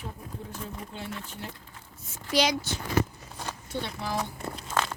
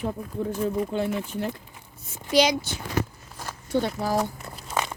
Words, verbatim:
Łapę w górę, żeby był kolejny odcinek. Z pięć. Co tak mało?